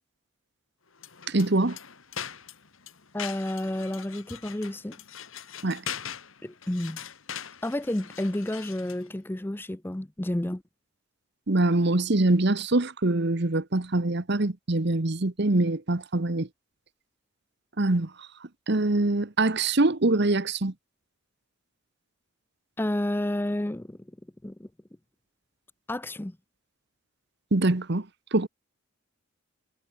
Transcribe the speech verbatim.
Et toi? Euh, la vérité, pareil aussi. Ouais. Mmh. En fait, elle, elle dégage euh, quelque chose, je sais pas. J'aime bien. Bah, moi aussi, j'aime bien, sauf que je veux pas travailler à Paris. J'aime bien visiter, mais pas travailler. Alors, euh, action ou réaction? Euh, Action. D'accord. Pour...